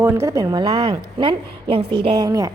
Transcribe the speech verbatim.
บนก็จะเป็นลงมาล่างนั้นอย่างสีแดงเนี่ย